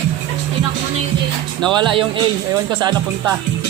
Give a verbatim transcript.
Tinakbo na yung A. Nawala yung A. Ewan ko saan napunta.